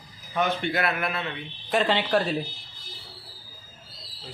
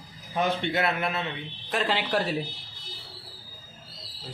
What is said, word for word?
हा स्पीकर आणला ना नवीन, कर कनेक्ट कर दिले.